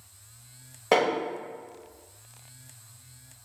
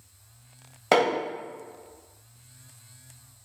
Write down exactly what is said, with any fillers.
(no speech)